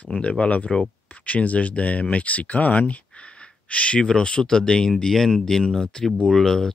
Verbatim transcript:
undeva la vreo cincizeci de mexicani și vreo o sută de indieni din tribul